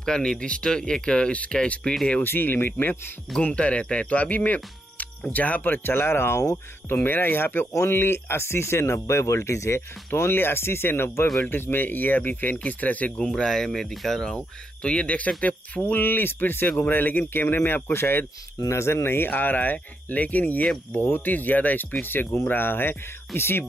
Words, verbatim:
का निर्दिष्ट एक इसका स्पीड है उसी लिमिट में घूमता रहता है। तो अभी मैं जहाँ पर चला रहा हूँ तो मेरा यहाँ पे ओनली अस्सी से नब्बे वोल्टेज है। तो ओनली अस्सी से नब्बे वोल्टेज में ये अभी फ़ैन किस तरह से घूम रहा है मैं दिखा रहा हूँ। तो ये देख सकते हैं फुल स्पीड से घूम रहा है, लेकिन कैमरे में आपको शायद नज़र नहीं आ रहा है, लेकिन ये बहुत ही ज़्यादा स्पीड से घूम रहा है। इसी